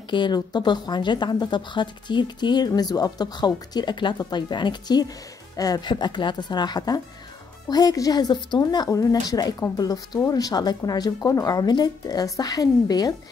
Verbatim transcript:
والطبخ، وعن جد عندها طبخات كتير كتير مزوقة بطبخة وكتير أكلاتها طيبة، يعني كتير بحب أكلاتها صراحة. وهيك جهز فطورنا، قولوا لنا شو رأيكم بالفطور، إن شاء الله يكون عجبكم. وعملت صحن بيض